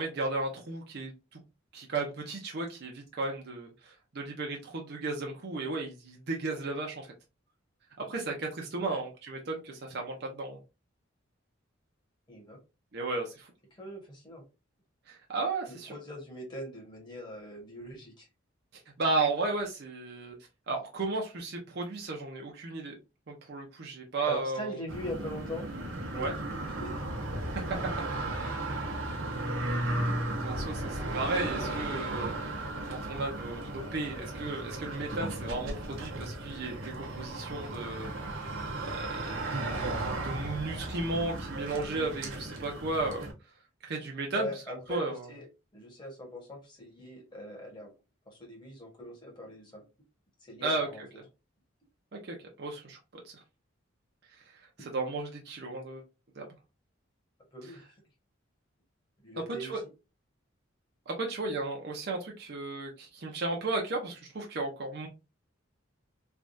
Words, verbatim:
de garder un trou qui est tout qui est quand même petit, tu vois? Qui évite quand même de de libérer trop de gaz d'un coup et ouais, il il dégazent la vache, en fait. Après, c'est à quatre estomacs, hein, donc tu m'étonnes que ça fermente là-dedans. Et ben, Mais ouais, c'est fou. c'est quand même fascinant Ah ouais, de c'est sûr. produire du méthane de manière, heu, biologique. Bah, en vrai, ouais, c'est alors comment est-ce que c'est produit, ça, j'en ai aucune idée. Moi, pour le coup, j'ai pas, Alors ça, je l'ai vu il y a pas longtemps, heu ouais, en soi, c'est c'est pareil. Est-ce que, heu, quand on a nos nos P, est-ce que est-ce que le méthane, c'est vraiment produit parce qu'il y a une décomposition de, heu, de nutriments qui mélangés avec je sais pas quoi, heu, créent du méthane? Ouais, Parce qu'en après, je soi, heu sais je sais à cent pour cent que c'est lié, heu, à l'herbe. Parce qu'au début, ils ont commencé à parler de ça. C'est lié à ah l'herbe, OK, en OK. fait. OK, OK. Moi, ça me choque pas, ça. Ça doit en manger des kilos, hein, de d'herbe. Ah bah oui, du Après, lait tu vois aussi. après, tu vois, il y a un aussi un truc, heu, qui qui me tient un peu à cœur parce que je trouve qu'il y a encore m